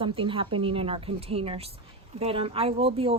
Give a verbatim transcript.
something happening in our containers. But um, I will be over